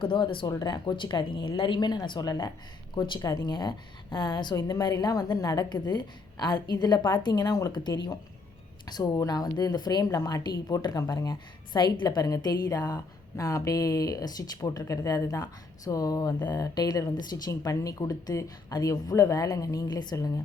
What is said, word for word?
இருக்குதோ அதை சொல்கிறேன், கோச்சிக்காதீங்க. எல்லாரையுமே நான் சொல்லலை, கோச்சிக்காதீங்க. ஸோ இந்த மாதிரிலாம் வந்து நடக்குது. இதில் பார்த்தீங்கன்னா உங்களுக்கு தெரியும். ஸோ நான் வந்து இந்த ஃப்ரேமில் மாட்டி போட்டிருக்கேன் பாருங்கள், சைடில் பாருங்கள் தெரியுதா, நான் அப்படியே ஸ்டிச் போட்டிருக்கிறது அதுதான். ஸோ அந்த டெய்லர் வந்து ஸ்டிச்சிங் பண்ணி கொடுத்து அது எவ்வளோ வேலைங்க நீங்களே சொல்லுங்கள்.